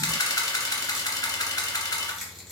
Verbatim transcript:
(no speech)